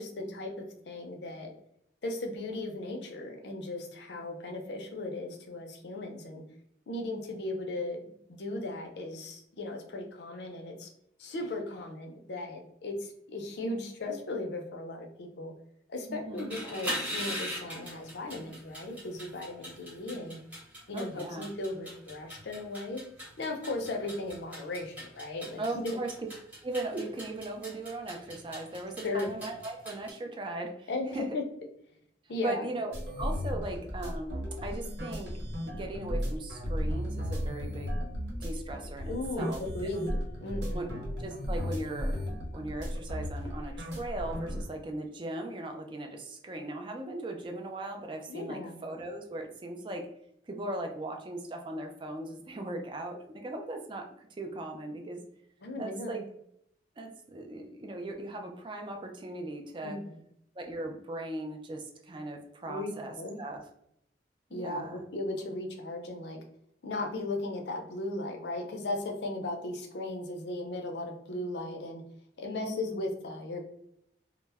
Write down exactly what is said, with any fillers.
It's the type of thing that that's the beauty of nature and just how beneficial it is to us humans. And needing to be able to do that is, you know, it's pretty common and it's super common that it's a huge stress reliever for a lot of people, especially because, you know, this plant has vitamins, right? It gives you vitamin D and, you know, helps you feel refreshed in a way. Now, of course, everything in moderation, right? Like, oh, of course, even you can even overdo your own exercise. There was a time in my life when I sure tried. Yeah. But, you know, also, like, um, I just think getting away from screens is a very big de-stressor in Ooh, itself. Mm-hmm. When, just like when you're when you're exercising on, on a trail versus like in the gym, you're not looking at a screen. Now, I haven't been to a gym in a while, but I've seen yeah. like photos where it seems like people are like watching stuff on their phones as they work out. Like, I hope that's not too common because that's like, that's, you know, you you have a prime opportunity to mm-hmm. let your brain just kind of process recharge. stuff. Yeah, be able to recharge and like not be looking at that blue light, right? Because that's the thing about these screens is they emit a lot of blue light and it messes with uh, your